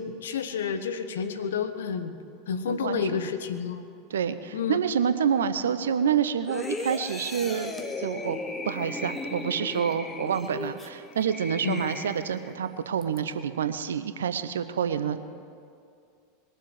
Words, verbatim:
确实就是全球都很很轰很动的一个事关注。情哦。对，那为嗯。什么这么晚搜救？那个时候一开始是就我不好意思啊，我不是说我忘本了，但是只能说马来西亚的政府它不透明的处理关系，一开始就拖延了